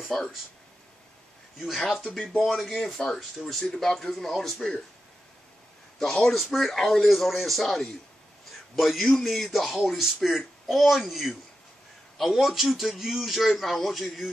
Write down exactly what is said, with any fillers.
first. You have to be born again first to receive the baptism of the Holy Spirit. The Holy Spirit already lives on the inside of you. But you need the Holy Spirit on you. I want you to use your, I want you to use